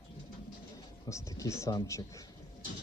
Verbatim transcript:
Ось такий самчик.